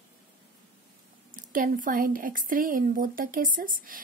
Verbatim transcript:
can find X three in both the cases.